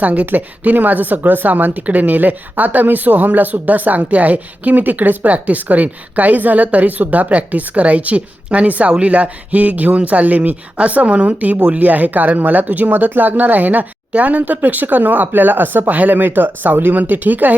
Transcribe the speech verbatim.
सांगितले, तिने माझं सगळं सामान तिकडे नेलं आहे. आता मी सोहमला सुद्धा सांगते आहे की मी तिकडेच प्रॅक्टिस करेन, काही झालं तरीसुद्धा प्रॅक्टिस करायची आणि सावलीला ही घेऊन चालले मी असं म्हणून ती बोलली आहे, कारण मला तुझी मदत लागणार आहे ना. त्यानंतर प्रेक्षकांनो आपल्याला असं पाहायला मिळतं, सावली म्हणते ठीक आहे